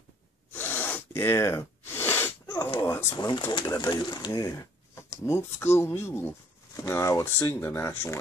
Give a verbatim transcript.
Yeah. Oh, that's what I'm talking about. Yeah. Moscow Mule. Now I would sing the national